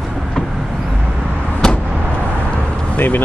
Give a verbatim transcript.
Maybe not.